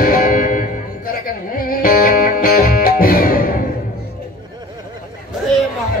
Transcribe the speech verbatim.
Mungkarakan. Eh, mahal.